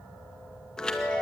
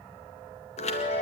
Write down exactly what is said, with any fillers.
(no speech)